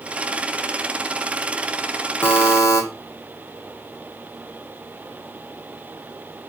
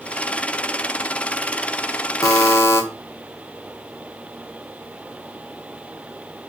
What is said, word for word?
(no speech)